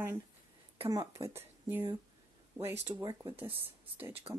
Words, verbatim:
and come up with new ways to work with this stage comp.